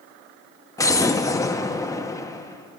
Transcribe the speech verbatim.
(no speech)